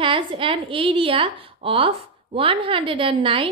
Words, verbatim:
has an area of one hundred nine